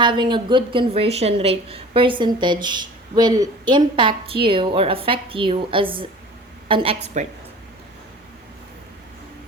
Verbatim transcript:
having a good conversion rate percentage will impact you or affect you as an expert.